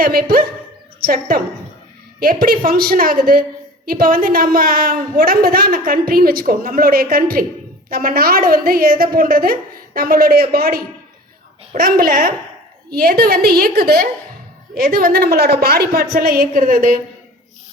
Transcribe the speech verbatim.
அமைப்பு சட்டம் எப்படி ஃபங்க்ஷன் ஆகுது? இப்போ வந்து நம்ம உடம்பு தான் கண்ட்ரின்னு வச்சுக்கோ, நம்மளுடைய கண்ட்ரி, நம்ம நாடு வந்து எதை போன்றது? நம்மளுடைய பாடி. உடம்புல எது வந்து இயக்குது, எது வந்து நம்மளோட பாடி பார்ட்ஸ் எல்லாம் இயக்குறது?